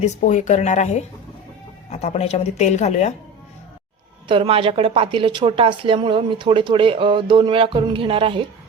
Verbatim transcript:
दिस पोहे करणार आहे। आता आपण याच्यामध्ये तेल घालूया। तर माझ्याकडे पातेलं छोटा असल्यामुळं मी थोडे थोडे दोन वेळा करून घेणार आहे।